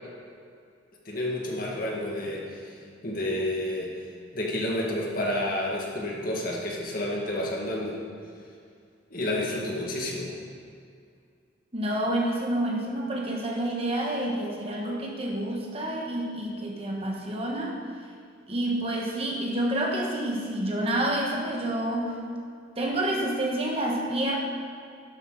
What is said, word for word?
Tienes mucho más rango de, de, de kilómetros para descubrir cosas que si solamente vas andando. Y la disfruto muchísimo. No, buenísimo, buenísimo, porque esa es la idea de, de hacer algo que te gusta y, y que te apasiona. Y pues sí, yo creo que sí, si yo nado eso, pues yo tengo resistencia en las piernas